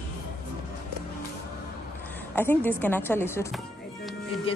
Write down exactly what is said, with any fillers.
I think this can actually suit. I don't know.